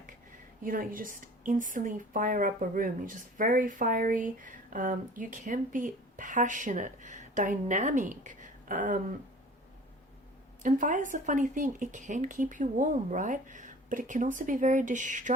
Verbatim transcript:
you know, you just instantly fire up a room. You're just very fiery. Um, you can be passionate, dynamic. Um, and fire is a funny thing. It can keep you warm, right? But it can also be very destructive.